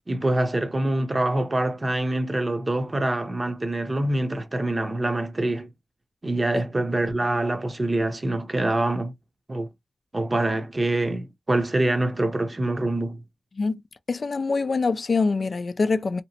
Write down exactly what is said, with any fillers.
y pues hacer como un trabajo part-time entre los dos para mantenerlos mientras terminamos la maestría y ya después ver la, la posibilidad si nos quedábamos o, o para qué, cuál sería nuestro próximo rumbo. Ujú. Es una muy buena opción. Mira, yo te recomiendo